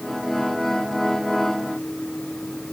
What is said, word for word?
(no speech)